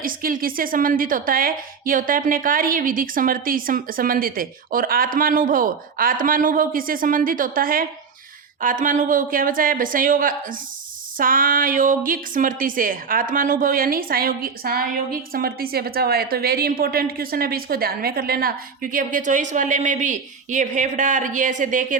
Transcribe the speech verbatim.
Skill किससे संबंधित होता है? ये होता है अपने कार्य विधिक समर्थी संबंधित है। और आत्मानुभव, आत्मानुभव किससे संबंधित होता है? आत्मानुभव क्या बचा है? संयोग संयोगिक स्मृति से। आत्मानुभव यानी संयोगिक संयोगिक स्मृति से बचा हुआ है। तो वेरी इंपॉर्टेंट क्वेश्चन है, अभी इसको ध्यान में कर लेना, क्योंकि अब के चॉइस वाले में भी ये फेफड़ा ये ऐसे दे के